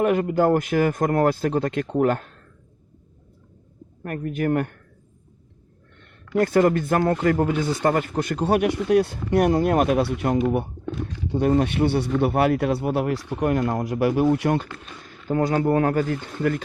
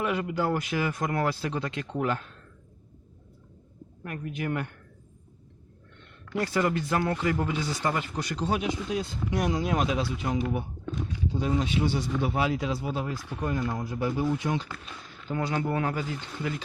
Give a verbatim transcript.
ale żeby dało się formować z tego takie kule. Jak widzimy, nie chcę robić za mokrej, bo będzie zostawać w koszyku, chociaż tutaj jest, nie no nie ma teraz uciągu, bo tutaj u nas śluzę zbudowali, teraz woda jest spokojna na odrze, bo jakby uciąg, to można było nawet i delikatnie